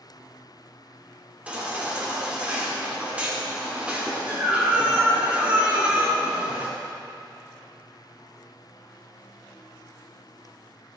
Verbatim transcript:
(no speech)